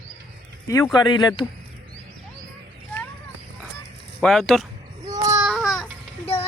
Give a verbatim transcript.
એવું કરી લે તું. વાય ઉતર.